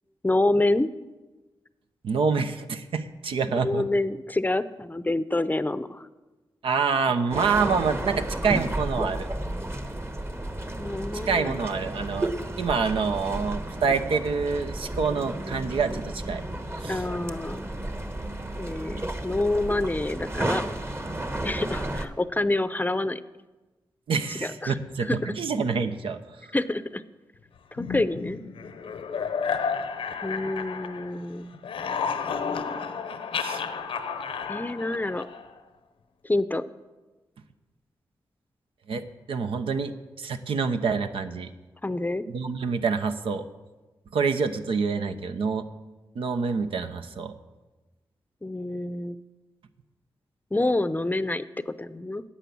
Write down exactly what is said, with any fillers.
能面。能面って違う。能面、違うあの、伝統芸能の。ああ、まあまあまあ、なんか近いものはある。近いものはある。あの、今、あの、答えてる思考の感じがちょっと近い。ああ、えー、ノーマネーだから、お金を払わない。違うか。それ得意じゃないでしょ。特技ね。うーん。えー、なんやろ。ヒント。え、でも本当にさっきのみたいな感じ。漢字。能面みたいな発想。これ以上ちょっと言えないけど、能、能面みたいな発想。うーん。もう飲めないってことやもんな。